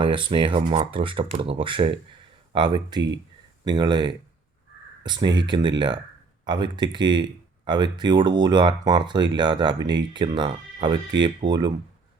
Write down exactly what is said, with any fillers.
സ്നേഹം മാത്രം ഇഷ്ടപ്പെടുന്നു, പക്ഷേ ആ വ്യക്തി നിങ്ങളെ സ്നേഹിക്കുന്നില്ല. ആ വ്യക്തിക്ക് ആ വ്യക്തിയോട് പോലും ആത്മാർത്ഥതയില്ലാതെ അഭിനയിക്കുന്ന, ആ വ്യക്തിയെപ്പോലും